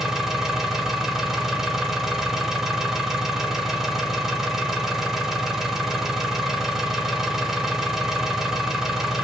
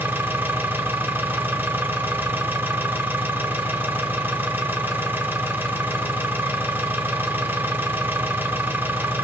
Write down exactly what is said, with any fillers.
(no speech)